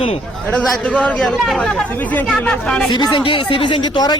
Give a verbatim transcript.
এটা যাইতে গো আর কি CB CNG CB CNG CB CNG তোরা